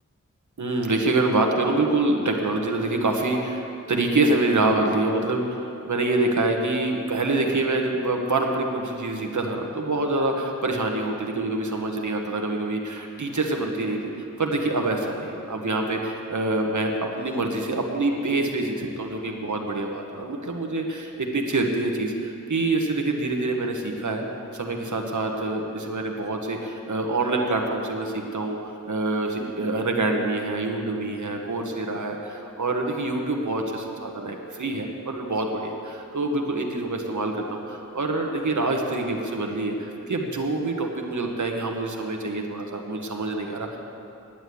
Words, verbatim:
हुँ, देखिए अगर मैं बात करूँ बिल्कुल टेक्नोलॉजी ने देखिए काफ़ी तरीके से मेरी राह बदली है। मतलब मैंने ये देखा है कि पहले देखिए मैं जब पारंपरिक रूप से चीज़ें सीखता था ना, तो बहुत ज़्यादा परेशानियाँ होती थी, कभी-कभी समझ नहीं आता था, कभी-कभी टीचर से बनती नहीं थी। पर देखिए अब ऐसा नहीं है, अब यहाँ पे अ, मैं अपनी मर्ज़ी से अपनी पेस पे सीख सकता हूँ, जो कि एक बहुत बढ़िया बात है। और मतलब मुझे इतनी अच्छी लगती है ये चीज़ कि इससे देखिए धीरे-धीरे मैंने सीखा है, समय के साथ-साथ जैसे मैंने बहुत से अ, ऑनलाइन प्लेटफ़ॉर्म से मैं सीखता हूँ। अ, अनअकैडमी है, यूडेमी है, कोर्सेरा है और देखिए यूट्यूब बहुत अच्छा संसाधन है, फ्री है और बहुत बढ़िया। तो बिल्कुल इन चीज़ों का इस्तेमाल करता हूँ और देखिए राह इस तरीके से बदली है कि अब जो भी टॉपिक मुझे लगता है कि हाँ, मुझे समय चाहिए थोड़ा-सा, मुझे समझ नहीं आ रहा